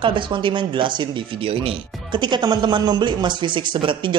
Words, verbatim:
Kalbes Ponti menjelasin di video ini. Ketika teman-teman membeli emas fisik seberat tiga